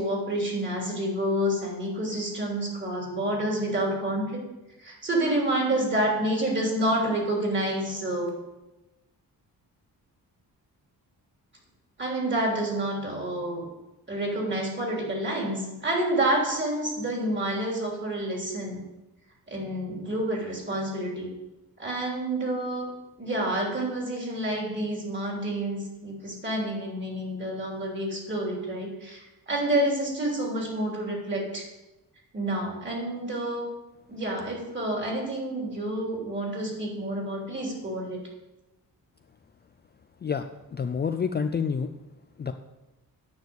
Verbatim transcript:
cooperation as rivers and ecosystems cross borders without conflict. So they remind us that nature does not recognize, uh, I mean, that does not uh, recognize political lines. And in that sense, the Himalayas offer a lesson in global responsibility. And uh, yeah, our conversation like these mountains keep expanding in meaning the longer we explore it, right? And there is still so much more to reflect now. And uh, yeah, if uh, anything you want to speak more about, please go ahead. Yeah, the more we continue, the